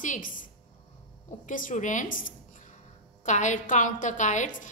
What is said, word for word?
six. Okay students, kite, count the kites.